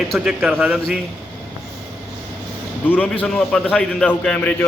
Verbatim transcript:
ਇੱਥੋਂ ਚੈੱਕ ਕਰ ਸਕਦੇ ਹੋ ਤੁਸੀਂ, ਦੂਰੋਂ ਵੀ ਤੁਹਾਨੂੰ ਆਪਾਂ ਦਿਖਾਈ ਦਿੰਦਾ ਹੋਊ ਕੈਮਰੇ 'ਚ।